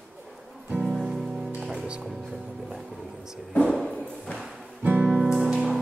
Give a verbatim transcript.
Carlos coming from the back, you can see the